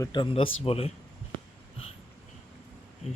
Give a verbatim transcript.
টান্ডাস বলে। এই